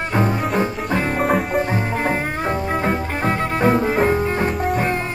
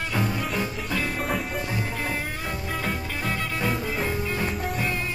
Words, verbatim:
(no speech)